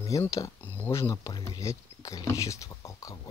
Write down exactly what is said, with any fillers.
момента можно проверять количество алкоголя.